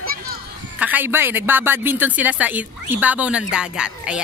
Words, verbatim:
Kakaiba eh, nagbabadminton sila sa ibabaw ng dagat. Ayan.